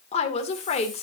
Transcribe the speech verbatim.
I was afraid.